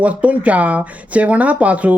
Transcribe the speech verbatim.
वस्तूंच्या सेवनापासून